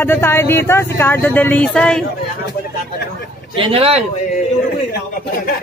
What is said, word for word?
Ada tayo dito, si Cardo Delisay. General!